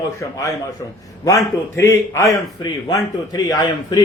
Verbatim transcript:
మోక్షం, I am awesome. One, two, three, I am free. One, two, three, I am free.